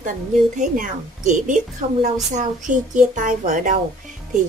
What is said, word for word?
tình như thế nào. Chỉ biết không lâu sau khi chia tay vợ đầu thì